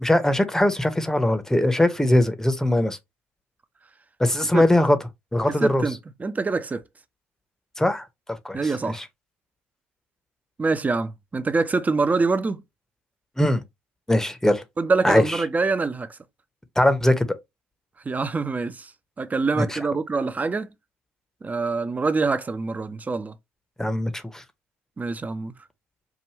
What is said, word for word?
مش ع- انا شايف في حاجه بس مش عارف هي صح ولا غلط. هي- شايف في ازازه ازازه المايه مثلا، بس ازازه المايه كسبت. ليها غطا، الغطا ده كسبت الرز. انت انت كده كسبت. صح، طب هي كويس صح. ماشي. ماشي يا عم، انت كده كسبت المرة دي برضو. امم ماشي يلا. خد بالك انا المرة عايش. الجاية انا اللي هكسب. تعالى نذاكر بقى. يا عم ماشي، اكلمك ماشي يا كده حبيبي. بكرة ولا حاجة. آه، المرة دي هكسب، المرة دي ان شاء الله. يا عم نشوف. ماشي يا عم.